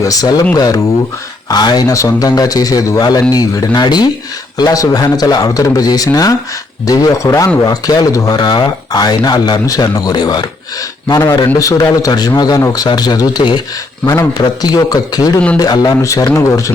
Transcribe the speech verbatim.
వసల్లం గారు ఆయన సొంతంగా చేసే దువాలన్నీ విడనాడి అల్లాహ్ సుబ్హానహు వ తఆలా అవతరింపజేసిన దివ్య ఖురాన్ వాక్యాల ద్వారా ఆయన అల్లాహ్ను శరణుకోరేవారు. మనం ఆ రెండు సూరాలు తర్జుమాగాను ఒకసారి చదివితే మనం ప్రతి ఒక్క కీడు నుండి అల్లాహ్ను శరణు కోరుచున్నాం.